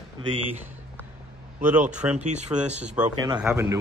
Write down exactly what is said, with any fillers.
The little trim piece for this is broken. I have a new